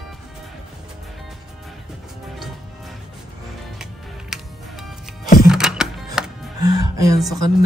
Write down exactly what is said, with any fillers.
Ayan, so kanina